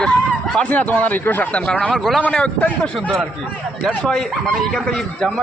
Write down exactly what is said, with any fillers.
পারছি না তোমার রিকোয়েস্ট রাখতাম, কারণ আমার গলা মানে অত্যন্ত সুন্দর আর কি, দ্যাটস ওয়াই মানে এখান থেকে জাম্বা